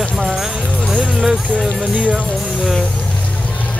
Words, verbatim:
Zeg maar een hele leuke manier om de